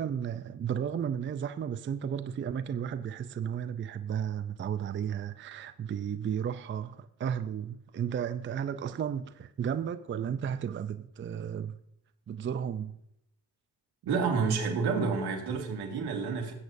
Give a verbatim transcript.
إن بالرغم من ان هي زحمه، بس انت برضو في اماكن الواحد بيحس ان هو هنا بيحبها، متعود عليها، بي بيروحها اهله. انت انت اهلك اصلا جنبك، ولا انت هتبقى بت بتزورهم؟ لا، هما مش هيبقوا جنبي، هما هيفضلوا في المدينة اللي أنا فيها.